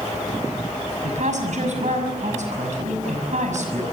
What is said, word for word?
Passengers were asked to leave the high school.